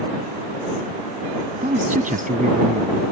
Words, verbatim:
That was Chichester, wait, wait, wait.